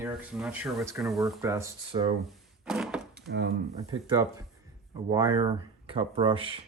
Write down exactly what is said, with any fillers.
here because I'm not sure what's going to work best. So um, I picked up a wire cut brush